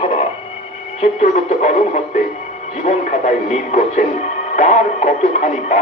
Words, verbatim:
চিত্রগুপ্ত কলম হস্তে জীবন খাতায় নীল করছেন কার কতখানি